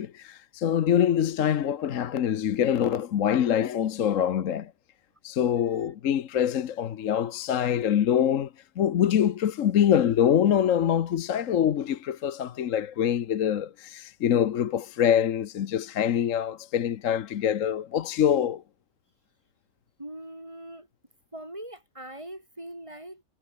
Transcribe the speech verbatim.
So during this time, what would happen is you get a lot of wildlife also around there. So being present on the outside alone, w- would you prefer being alone on a mountainside, or would you prefer something like going with a, you know, group of friends and just hanging out, spending time together? What's your? Mm, for me, I feel like